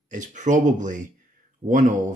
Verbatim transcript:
is probably one of